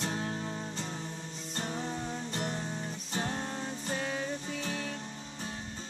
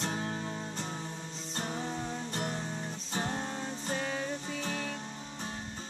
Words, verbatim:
(no speech)